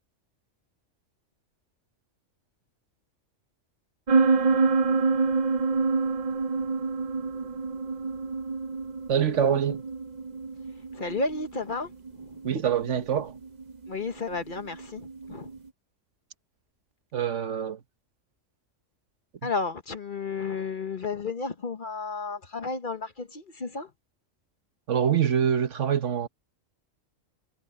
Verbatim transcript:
Salut Caroline. Salut Ali, ça va? Oui, ça va bien et toi? Oui, ça va bien, merci. Euh, Alors, tu vas venir pour un travail dans le marketing, c'est ça? alors oui, je, je travaille dans